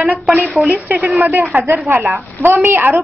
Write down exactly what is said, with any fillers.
अचानकपणे पोलीस स्टेशनमध्ये हजर झाला व मी आरोपी